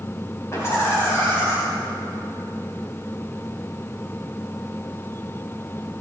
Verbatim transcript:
(no speech)